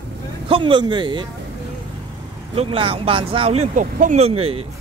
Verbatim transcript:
không ngừng nghỉ, lúc nào cũng bàn giao liên tục không ngừng nghỉ.